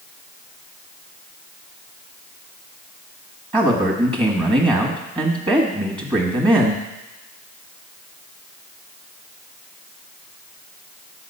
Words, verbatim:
Haliburton came running out and begged me to bring them in.